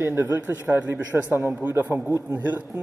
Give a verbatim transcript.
In der Wirklichkeit, liebe Schwestern und Brüder, vom guten Hirten